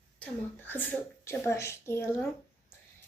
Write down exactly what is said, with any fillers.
Tamam, hızlıca başlayalım.